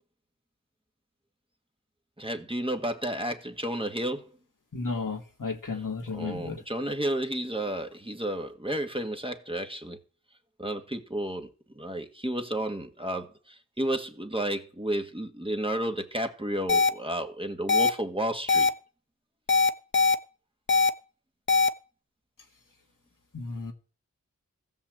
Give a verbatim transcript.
Have, do you know about that actor Jonah Hill? No, I cannot remember. Oh, Jonah Hill. He's a he's a very famous actor actually. A lot of people like he was on. Uh, he was like with Leonardo DiCaprio uh, in The Wolf of Wall Street. Mm,